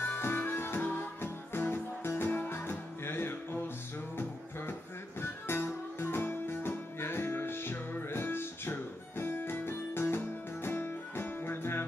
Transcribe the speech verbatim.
Yeah, you're oh so perfect. Yeah, you're sure it's true.